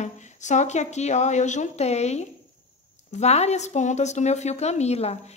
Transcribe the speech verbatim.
Só que aqui, ó, eu juntei várias pontas do meu fio Camila.